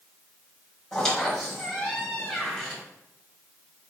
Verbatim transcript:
(no speech)